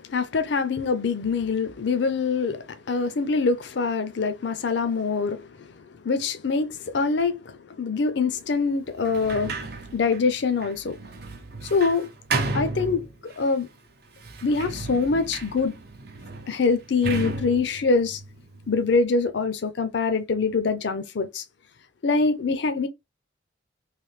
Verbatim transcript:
After having a big meal, we will uh, simply look for like masala more, which makes uh, like give instant uh, digestion also. So I think uh, we have so much good, healthy, nutritious beverages also comparatively to the junk foods. Like we have we